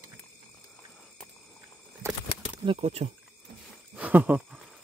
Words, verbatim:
Đây có chồng.